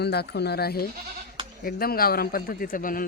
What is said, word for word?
दाखवणार आहे. एकदम गावरान पद्धतीचं बनवून